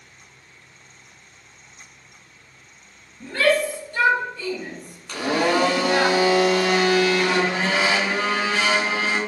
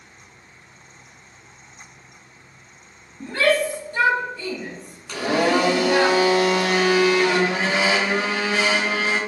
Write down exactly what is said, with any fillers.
Mister Penis.